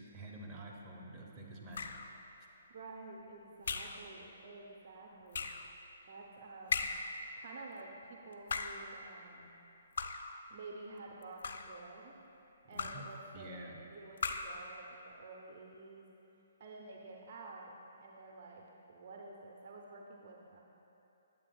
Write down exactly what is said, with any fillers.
hand him an iPhone, they'll think it's magic. Right, exactly, exactly. That's um, kind of like people who um, maybe had lost blood and yeah. they were together in the early eighties, and then they get out and they're like, what is this? I was working with